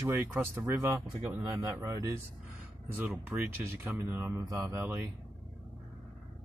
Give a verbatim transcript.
where you cross the river. I forget what the name of that road is. There's a little bridge as you come into the Nomavah Valley.